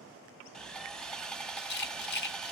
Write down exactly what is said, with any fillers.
(no speech)